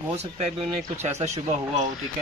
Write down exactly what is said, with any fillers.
हो सकता है भी उन्हें कुछ ऐसा शुबा हुआ हो, ठीक है।